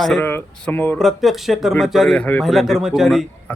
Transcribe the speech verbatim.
समोर प्रत्यक्ष कर्मचारी, महिला कर्मचारी